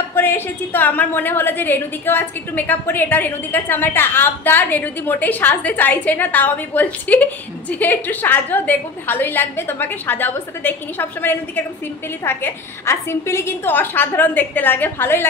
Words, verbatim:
করে এসেছি, তো আমার মনে হলো যে রেনুদিকেও আজকে একটু মেকআপ করি। এটা রেনুদির কাছে আমার একটা আবদার, রেনুদি মোটেই সাজতে চাইছে না, তাও আমি বলছি যে একটু সাজো, দেখো ভালোই লাগবে। তোমাকে সাজা অবস্থাতে দেখিনি, সবসময় রেনুদিকে একদম সিম্পলি থাকে, আর সিম্পলি কিন্তু অসাধারণ দেখতে লাগে, ভালোই লাগে।